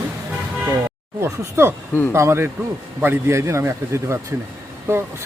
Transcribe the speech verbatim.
তো খুব অসুস্থ, তো আমার একটু বাড়ি দিয়ে দিন, আমি একা যেতে পারছি না। তো